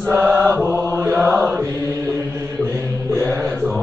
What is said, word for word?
社无有敌，名列中